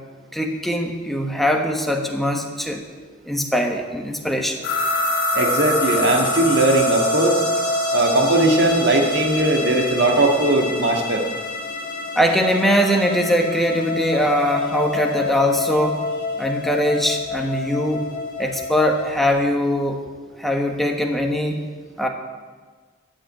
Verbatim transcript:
tricking you have to such much inspire, inspiration. Exactly, I am still learning. Of course, uh, composition, lighting, uh, there is a lot of uh, to master. I can imagine it is a creativity uh, outlet that also encourage and you expert. Have you have you taken any uh,